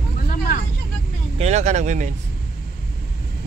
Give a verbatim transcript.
Kailan ka nagme-mens?